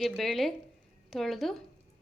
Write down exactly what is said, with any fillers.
ಬೇಳೆ ತೊಳೆದು